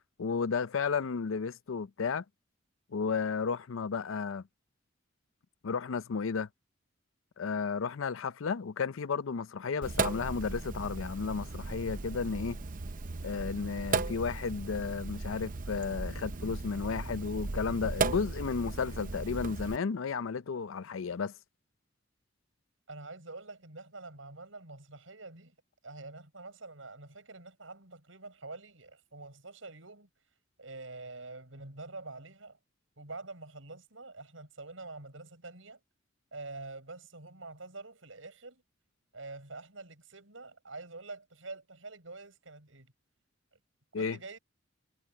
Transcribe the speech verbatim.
وده فعلا لبسته وبتاع. ورحنا بقى، رحنا اسمه ايه ده، آه رحنا الحفلة، وكان في برضو مسرحية بس عاملاها مدرسة عربي، عاملة مسرحية كده ان ايه، آه ان في واحد آه مش عارف آه خد فلوس من واحد والكلام ده، جزء من مسلسل تقريبا زمان وهي عملته على الحقيقة بس. انا عايز اقول لك ان احنا لما عملنا المسرحيه دي، يعني احنا مثلا انا أنا فاكر ان احنا قعدنا تقريبا حوالي خمستاشر يوم آه بنتدرب عليها. وبعد ما خلصنا احنا اتساوينا مع مدرسه تانية، آه بس هم اعتذروا في الاخر. آه فاحنا اللي كسبنا. عايز اقول لك، تخيل تخيل الجوائز كانت ايه. كل ايه؟ جايزه